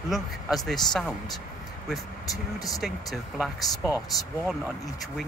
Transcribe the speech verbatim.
Look as they sound with two distinctive black spots, one on each wing.